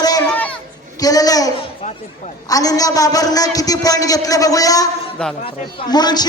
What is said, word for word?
केलेले आहे. अनन्या बाबरनं किती पॉइंट घेतले बघूया. मुळशी